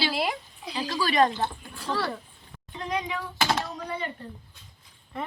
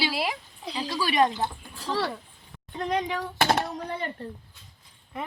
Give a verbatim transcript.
എനിക്ക് ഗുരു എന്താ എന്റെ റൂമിൽ എടുത്തത്